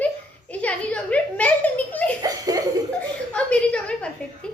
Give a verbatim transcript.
Ishani chocolate melt निकली और मेरी चॉकलेट परफेक्ट थी।